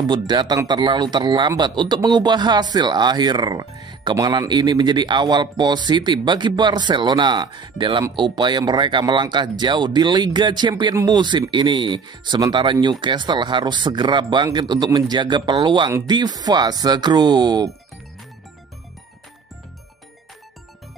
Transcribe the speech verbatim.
tersebut datang terlalu terlambat untuk mengubah hasil akhir. Kemenangan ini menjadi awal positif bagi Barcelona dalam upaya mereka melangkah jauh di Liga Champions musim ini. Sementara Newcastle harus segera bangkit untuk menjaga peluang di fase grup.